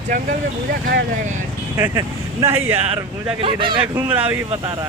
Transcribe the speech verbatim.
जंगल में भूजा खाया जाएगा आज। नहीं यार, भूजा के लिए नहीं, मैं घूम रहा हूँ ये बता रहा।